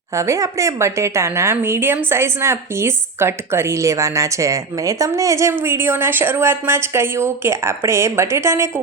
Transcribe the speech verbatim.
હવે આપણે બટેટાના medium સાઇઝના piece cut કરી લેવાના છે. મેં તમને જેમ વિડીયોના શરૂઆતમાં જ કહ્યું કે આપણે બટેટાને